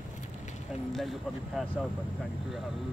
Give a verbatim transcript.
and then you'll probably pass out by the time you figure out how to lose.